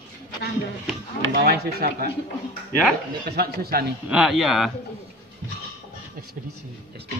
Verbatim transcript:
Membawa susah, Pak. Ya? Pesawat susah nih. Ah, iya. Ekspedisi. Ekspedisi.